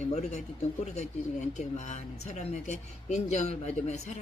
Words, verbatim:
머리가 됐든 꼬리가 되지 않기를 많은 사람에게 인정을 받으며 살아